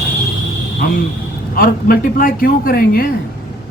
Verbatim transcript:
हम और मल्टीप्लाई क्यों करेंगे?